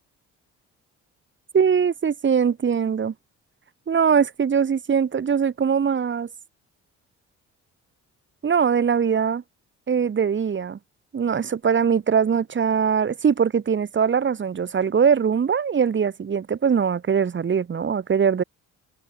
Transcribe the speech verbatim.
Sí, sí, sí, entiendo. No, es que yo sí siento, yo soy como más, no, de la vida eh, de día. No, eso para mí trasnochar, sí, porque tienes toda la razón. Yo salgo de rumba y al día siguiente pues no va a querer salir, ¿no? Va a querer